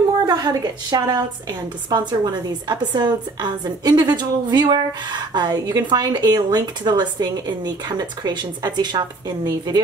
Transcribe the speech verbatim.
more about how to get shoutouts and to sponsor one of these episodes as an individual viewer, uh, you can find a link to the listing in the Chemnitz Creations Etsy shop in the video